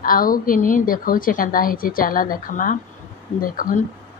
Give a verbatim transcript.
आउ कि नहीं देखौ छे केंता है चाला देखमा देखुन।